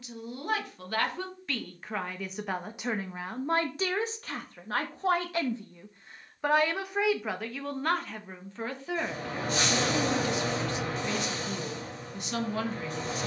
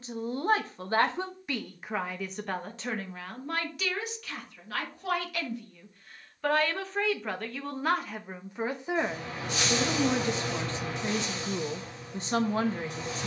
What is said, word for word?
"Delightful that will be!" cried Isabella, turning round. "My dearest Catherine, I quite envy you. But I am afraid, brother, you will not have room for a third." A little more discourse in praise of Yule, with some wondering at its